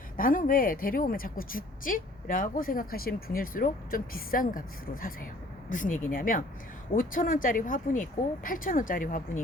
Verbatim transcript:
나는 왜 데려오면 자꾸 죽지? 라고 생각하시는 분일수록 좀 비싼 값으로 사세요. 무슨 얘기냐면 오천 원짜리 화분이 있고 팔천 원짜리 화분이